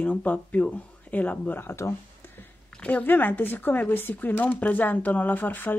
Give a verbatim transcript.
un po' più elaborato. E ovviamente, siccome questi qui non presentano la farfallina